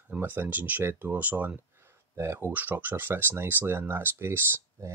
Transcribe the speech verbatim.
and with engine shed doors on, the whole structure fits nicely in that space.